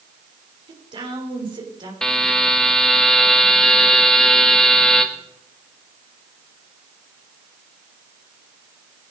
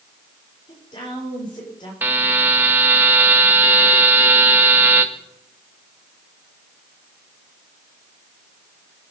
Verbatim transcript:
Sit down, sit down.